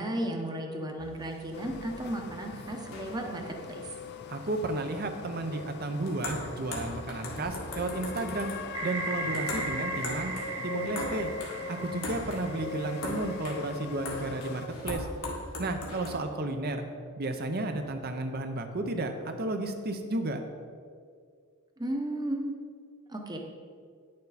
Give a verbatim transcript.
yang mulai jualan kerajinan atau makanan khas lewat marketplace. Aku pernah lihat teman di Atambua jualan makanan khas lewat Instagram dan kolaborasi dengan tim Timor Leste. Aku juga pernah beli gelang tenun kolaborasi dua negara di marketplace. Nah, kalau soal kuliner, biasanya ada tantangan bahan baku tidak? Atau logistis juga? Hmm, oke. Okay.